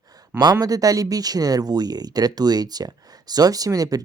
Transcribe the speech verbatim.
Мама дедалі більше нервує й дратується, зовсім не